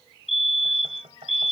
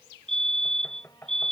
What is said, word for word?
(no speech)